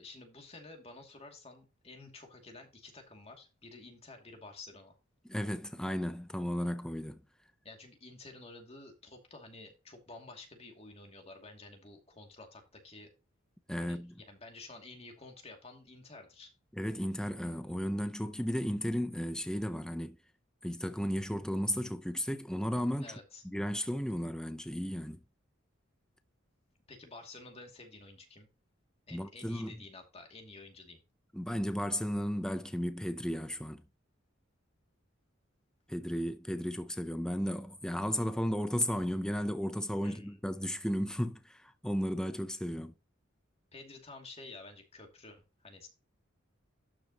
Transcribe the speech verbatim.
Şimdi bu sene bana sorarsan en çok hak eden iki takım var. Biri Inter, biri Barcelona. Evet, aynen tam olarak oydu. Yani çünkü Inter'in oynadığı topta hani çok bambaşka bir oyun oynuyorlar. Bence hani bu kontra ataktaki Evet. hani yani bence şu an en iyi kontra yapan Inter'dir. Evet, Inter e, o yönden çok iyi. Bir de Inter'in e, şeyi de var. Hani e, takımın yaş ortalaması da çok yüksek. Ona rağmen çok Evet. dirençli oynuyorlar bence. İyi yani. Peki Barcelona'da en sevdiğin oyuncu kim? En, en iyi Barcelona dediğin, hatta en iyi oyuncu diyeyim. bence Barcelona'nın bel kemiği Pedri ya şu an. Pedri'yi Pedri'yi çok seviyorum. Ben de yani halı sahada falan da orta saha oynuyorum. Genelde orta saha oyuncularına Hmm. biraz düşkünüm. Onları daha çok seviyorum. Pedri tam şey ya, bence köprü. Hani